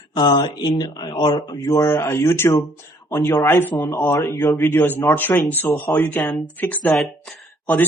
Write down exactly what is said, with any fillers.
uh, in or your uh, YouTube on your iPhone, or your video is not showing. So how you can fix that? For this